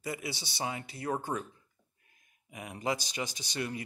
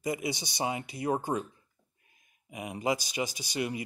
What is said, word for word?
that is assigned to your group. And let's just assume you